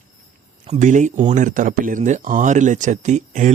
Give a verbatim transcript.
விலை ஓனர் தரப்பிலிருந்து ஆறு லட்சத்தி